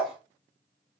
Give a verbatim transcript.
(no speech)